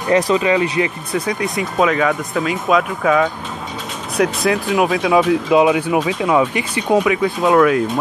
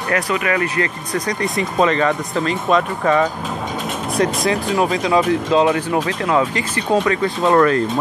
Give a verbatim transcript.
Essa outra L G aqui de sessenta e cinco polegadas, também quatro K, setecentos e noventa e nove dólares e noventa e nove. O que que se compra aí com esse valor aí?